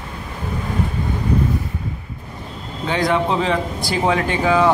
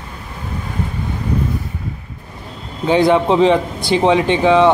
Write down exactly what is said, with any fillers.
guys आपको भी अच्छी क्वालिटी का